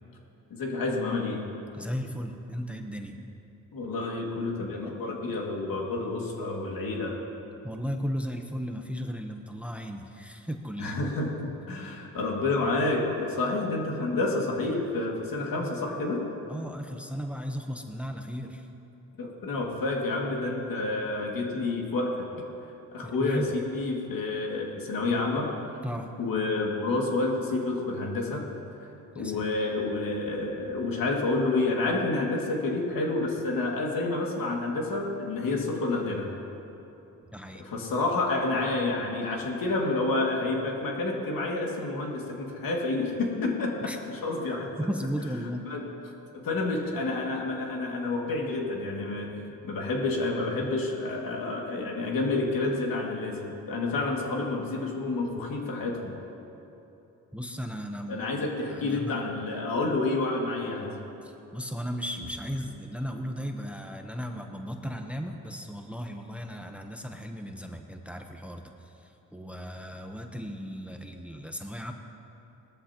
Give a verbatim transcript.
ازيك يا حازم عامل ايه؟ زي الفل. انت ايه الدنيا؟ والله كله تمام، اخبارك ايه واخبار الاسره والعيله؟ والله كله زي الفل، مفيش غير اللي مطلع عيني الكلية. ربنا معاك. صحيح ده انت في هندسه، صحيح في, في سنه خمسه صح كده؟ اه، اخر سنة بقى، عايز اخلص منها على خير. ربنا يوفقك يا عم، ده انت جيت لي في وقتك. اخويا يا ليه؟ سيدي في في ثانويه عامه، اه. وراسه وقت الصيف يدخل هندسه يا و... ساتر. و... ومش عارف اقول له ايه. انا عارف ان هندسه كارير حلو، بس انا زي ما بسمع عن هندسه ان هي الصفوه النادره. ده حقيقي. فالصراحة أنا عا- يعني عشان كده لو هيبقى مكان اجتماعية اسمه مهندس، لكن في الحياة فقير. مش قصدي أحسن. مظبوط والله. ف- فأنا مش أنا أنا أنا أنا أنا واقعي جدا، يعني ما ما بحبش ما بحبش أ- أ- أ- يعني أجمل الكلام زيادة عن اللازم. أنا فعلا صحابي المهندسين بشوفهم منفوخين في حياتهم. بص، انا انا أنا م- عايزك تحكي لي أنت انا عن ال- أقول له إيه وأعمل معاه إيه يا حازم. بص، هو انا مش مش عايز اللي انا اقوله ده يبقى ان انا ب- ببطر على النعمة، بس والله والله انا انا هندسة، انا حلمي من زمان، انت عارف الحوار ده. ووقت ال- الثانوية عامة